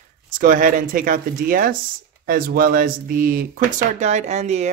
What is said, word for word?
Let's go ahead and take out the D S, as well as the quick start guide and the A